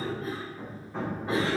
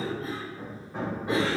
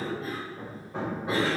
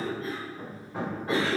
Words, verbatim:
(no speech)